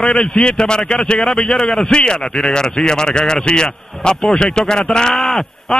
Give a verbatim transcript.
Era el siete, a marcar llegará Millero García. La tiene García, marca García. Apoya y toca atrás.